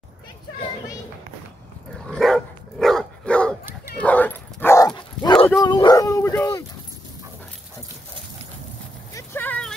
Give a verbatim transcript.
Oh my God, oh my God, oh my God!